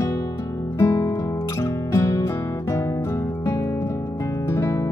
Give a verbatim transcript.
(no speech)